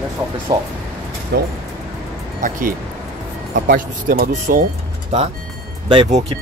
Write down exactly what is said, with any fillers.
Olha só, pessoal. Então, aqui a parte do sistema do som, tá? Da Evoque